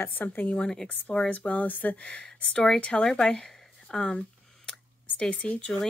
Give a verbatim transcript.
That's something you want to explore, as well as The Storyteller by um, Stacy Julian.